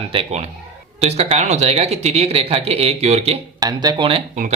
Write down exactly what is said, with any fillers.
अंतःकोण है। तो इसका कारण हो जाएगा कि तिर्यक रेखा के एक की ओर के अंतःकोण है उनका